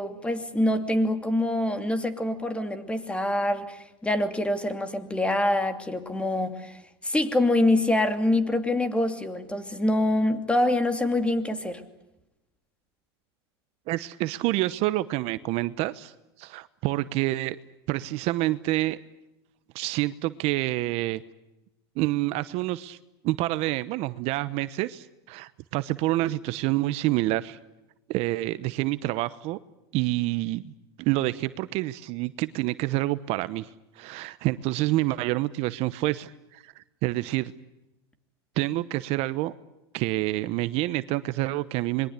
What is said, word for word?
pues no tengo como, no sé cómo por dónde empezar, ya no quiero ser más empleada, quiero como, sí, como iniciar mi propio negocio, entonces no, todavía no sé muy bien qué hacer. Es, es curioso lo que me comentas, porque precisamente siento que mm, hace unos un par de, bueno, ya meses, pasé por una situación muy similar. Eh, dejé mi trabajo y lo dejé porque decidí que tenía que hacer algo para mí. Entonces mi mayor motivación fue esa, es decir, tengo que hacer algo que me llene, tengo que hacer algo que a mí me